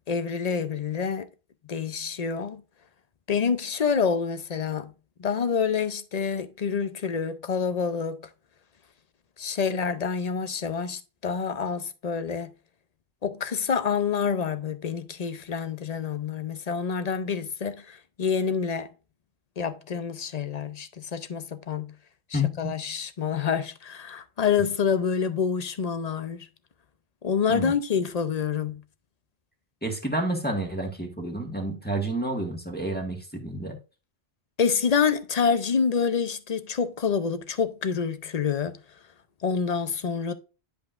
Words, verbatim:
Evrile evrile değişiyor. Benimki şöyle oldu mesela. Daha böyle işte gürültülü, kalabalık şeylerden yavaş yavaş daha az böyle o kısa anlar var böyle beni keyiflendiren anlar. Mesela onlardan birisi yeğenimle yaptığımız şeyler işte saçma sapan Hı hı. şakalaşmalar, ara sıra böyle boğuşmalar. Onlardan Evet. keyif alıyorum. Eskiden mesela neyden keyif alıyordun? Yani tercihin ne oluyordu mesela bir eğlenmek istediğinde? Eskiden tercihim böyle işte çok kalabalık, çok gürültülü. Ondan sonra